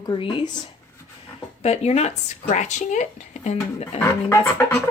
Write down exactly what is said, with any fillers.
grease, but you're not scratching it, and I mean that's